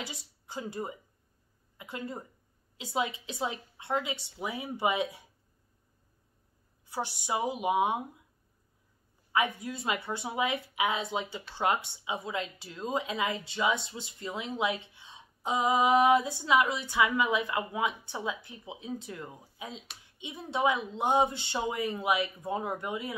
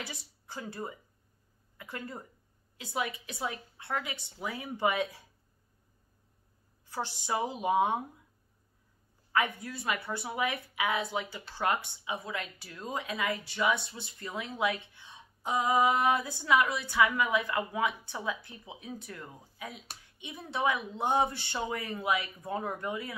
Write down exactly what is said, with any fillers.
I just couldn't do it. I couldn't do it. It's like, it's like hard to explain, but for so long, I've used my personal life as like the crux of what I do. And I just was feeling like, uh, this is not really time in my life I want to let people into. And even though I love showing like vulnerability and